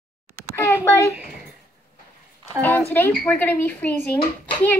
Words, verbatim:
Hi everybody, uh, and today we're going to be freezing candy.